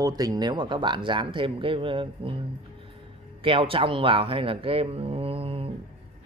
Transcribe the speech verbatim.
vô tình nếu mà các bạn dán thêm cái keo trong vào hay là cái